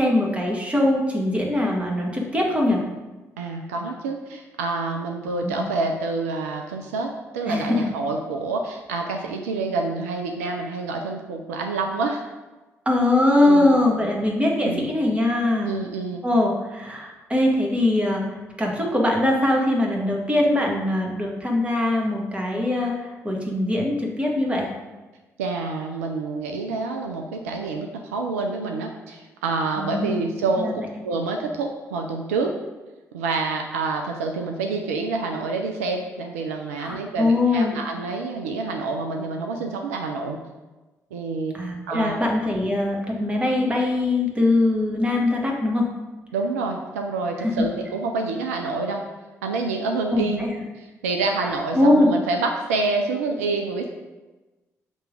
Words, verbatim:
Xem một cái show trình diễn nào mà nó trực tiếp không nhỉ? À, có chứ. À, mình vừa trở về từ, à, concert, tức là đại nhạc hội của, à, ca sĩ G-Dragon hay Việt Nam mình hay gọi thân thuộc là anh Long á. Ờ, Ừm. vậy là mình biết nghệ sĩ này nha. Ừm, ừm. Ồ, ê, thế thì, ờ, cảm xúc của bạn ra sao khi mà lần đầu tiên bạn, ờ, được tham gia một cái, ơ, buổi trình diễn trực tiếp như vậy? Chà, mình nghĩ đó là một cái trải nghiệm rất là khó quên với mình á. Ờ, bởi Ồ, vì show ra cũng vậy. vừa mới kết thúc hồi tuần trước và, à, thật sự thì mình phải di chuyển ra Hà Nội để đi xem, tại vì lần này anh ấy về Việt Nam Ồ! là anh ấy diễn ở Hà Nội mà mình thì mình hông có sinh sống tại Hà Nội. Thì, À, vậy là ờ bạn phải, ờ, đặt máy bay bay từ Nam ra Bắc, đúng không? Đúng rồi, xong rồi thật sự thì cũng hông phải diễn ở Hà Nội đâu, anh ấy diễn ở Hưng Ồ, vậy Yên, hả? thì ra Hà Nội xong rồi Ồ! mình phải bắt xe xuống Hưng Yên rồi mới